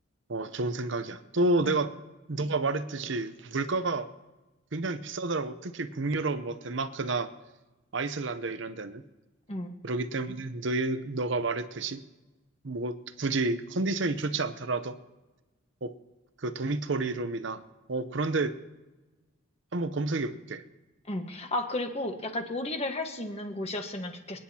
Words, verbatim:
어, 좋은 생각이야. 또 내가, 너가 말했듯이 물가가 굉장히 비싸더라고. 특히 북유럽, 뭐, 덴마크나 아이슬란드 이런 데는. 응. 그렇기 때문에 너희, 너가 말했듯이 뭐, 굳이 컨디션이 좋지 않더라도, 어, 그 도미토리 룸이나, 어, 그런데 한번 검색해 볼게. 응. 아, 그리고 약간 요리를 할 수 있는 곳이었으면 좋겠어.